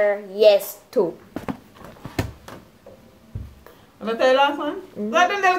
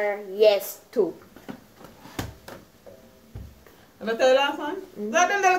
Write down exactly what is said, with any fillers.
Yes to. Have I tell you last one? Mm-hmm.